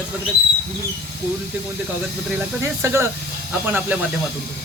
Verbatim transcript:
कागदपत्र कोणते कोणते कागदपत्रे लागतात हे सगळं आपण आपल्या माध्यमातून करू.